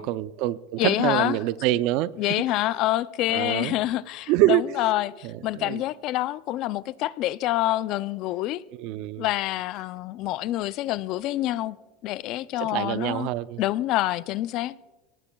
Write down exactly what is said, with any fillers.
còn còn còn thích Vậy hơn là hả? nhận được tiền nữa. Vậy hả? Ô kê. Đó. Đúng rồi, mình cảm giác cái đó cũng là một cái cách để cho gần gũi Ừm. và, ờ, mọi người sẽ gần gũi với nhau để Xích lại cho gần nhau nó hơn. đúng rồi, chính xác.